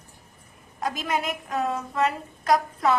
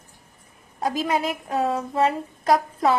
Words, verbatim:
अभी मैंने one cup flower